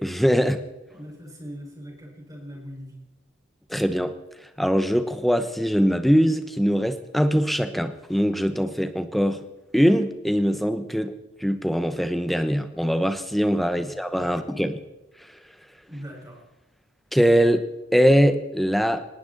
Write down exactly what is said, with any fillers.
En effet, c'est c'est la capitale de la Bolivie. Très bien. Alors, je crois, si je ne m'abuse, qu'il nous reste un tour chacun. Donc, je t'en fais encore une et il me semble que tu pourras m'en faire une dernière. On va voir si on va réussir à avoir un vainqueur. D'accord. Quelle est la